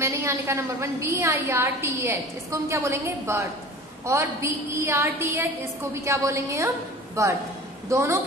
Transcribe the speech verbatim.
मैंने यहाँ लिखा number one B I R T H, इसको हम क्या बोलेंगे बर्थ, और B E R T H इसको भी क्या बोलेंगे हम बर्थ। दोनों